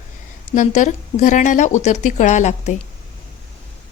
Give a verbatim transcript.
नंतर घराण्याला उतरती कळा लागते.